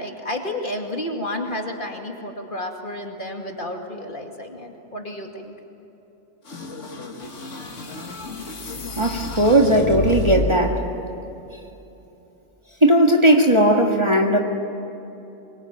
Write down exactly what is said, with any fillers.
Like, I think everyone has a tiny photographer in them without realizing it. What do you think? Of course, I totally get that. It also takes a lot of random